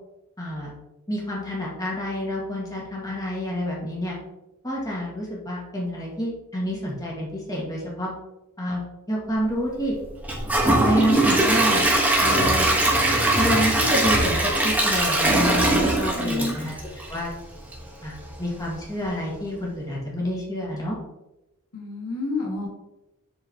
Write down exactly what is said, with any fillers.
อ่ามีความถนัดอะไรเราควรจะทำอะไรอะไรแบบนี้เนี่ยก็จะรู้สึกว่าเป็นอะไรที่ทางนี้สนใจเป็นพิเศษโดยเฉพาะอ่าเกี่ยวกับความรู้ที่บอกเลยนะคะว่าเอ่อเรียนทฤษฎีสมคบคิดอะไรแบบนี้เราก็ชอบเลยนะคะที่แบบว่าอ่ามีความเชื่ออะไรที่คนอื่นอาจจะไม่ได้เชื่ออะเนาะอืมอ๋อ